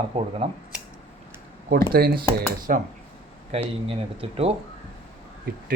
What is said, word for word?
Mark കൊടുക്കണം. കൊടുത്തതിന് ശേഷം കൈ ഇങ്ങനെ എടുത്തിട്ടു ഇട്ട്